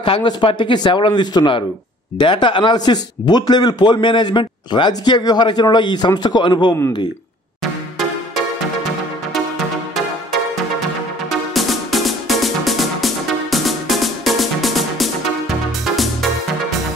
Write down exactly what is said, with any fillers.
కాంగ్రెస్ పార్టీకి సేవలందిస్తున్నారు. Data analysis, booth level poll management, రాజకీయ వ్యూహ రచనలో ఈ సంస్థకు అనుభవం ఉంది.